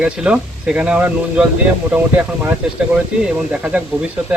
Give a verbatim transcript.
গেছিল, সেখানে আমরা নুন জল দিয়ে মোটামুটি এখন মারার চেষ্টা করেছি এবং দেখা যাক ভবিষ্যতে